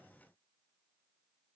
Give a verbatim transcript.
(no speech)